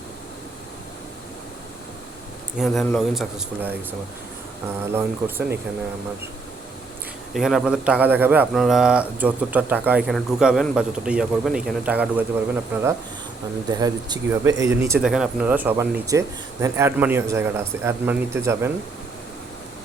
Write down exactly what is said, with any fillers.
এখানে দেখেন log in successful হয়ে গেছে, আমার লগ ইন করছেন। এখানে আমার এখানে আপনাদের টাকা দেখাবে, আপনারা যতটা টাকা এখানে ঢুকাবেন বা যতটা ইয়া করবেন এখানে টাকা ঢুকাতে পারবেন আপনারা। আমি দেখা দিচ্ছি কীভাবে। এই যে নিচে দেখেন আপনারা সবার নিচে দেখেন অ্যাড মানি জায়গাটা আছে, অ্যাড মানিতে যাবেন।